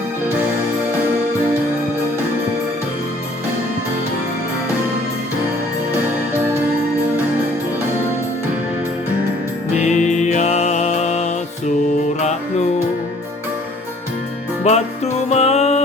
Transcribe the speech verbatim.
Nia suratnu batu